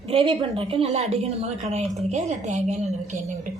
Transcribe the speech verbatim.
Gravy பண்ணுறதுக்கு நல்லா அடிக்கணுமான கடாய் எடுத்துருக்கேன். இதில் தேவையான அளவுக்கு எண்ணெய் விட்டு